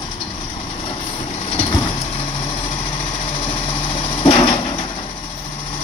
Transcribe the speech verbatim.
(no speech)